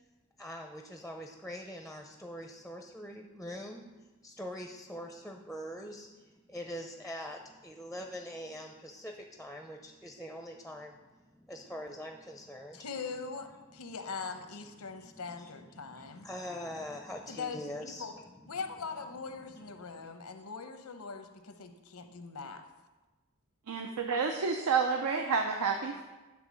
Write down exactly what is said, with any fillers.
uh, which is always great in our Story Sorcery room, Story Sorcerers. It is at eleven A M Pacific time, which is the only time as far as I'm concerned. two P M Eastern Standard Time. Uh, how tedious. People, we have a lot of lawyers in the room, and lawyers are lawyers because they can't do math. And for those who celebrate, have a happy